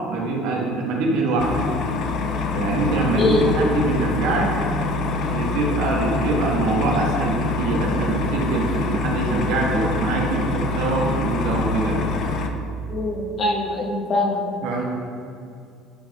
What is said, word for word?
berarti di luar ya, yang nanti didekat itu kalau itu mau asal itu itu nanti dekat naik atau jauh. Anh anh vâng.